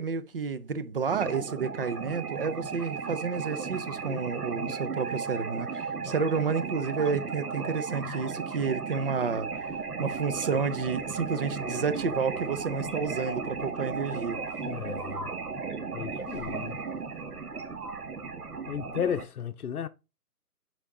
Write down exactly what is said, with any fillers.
meio que driblar esse decaimento é você fazendo exercícios com o, o seu próprio cérebro, né? O cérebro humano, inclusive, é até interessante isso, que ele tem uma, uma função de simplesmente desativar o que você não está usando para poupar energia. É interessante, né?